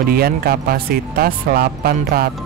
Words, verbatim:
Kemudian kapasitas delapan ratus